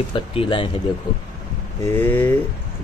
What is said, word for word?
पट्टी लाए हैं, देखो ए